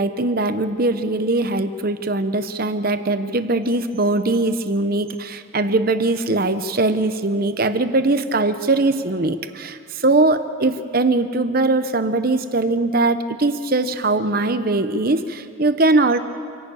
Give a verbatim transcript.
I think that would be really helpful to understand that everybody's body is unique, everybody's lifestyle is unique, everybody's culture is unique. So, if a YouTuber or somebody is telling that it is just how my way is, you can